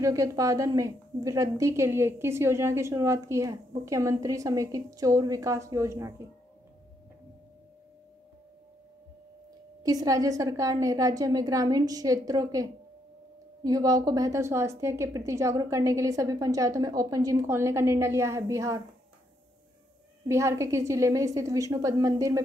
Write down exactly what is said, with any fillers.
के उत्पादन में वृद्धि के लिए किस योजना की शुरुआत की है? मुख्यमंत्री समेकित चौर विकास योजना की। किस राज्य सरकार ने राज्य में ग्रामीण क्षेत्रों के युवाओं को बेहतर स्वास्थ्य के प्रति जागरूक करने के लिए सभी पंचायतों में ओपन जिम खोलने का निर्णय लिया है? बिहार। बिहार के किस जिले में स्थित विष्णुपद मंदिर में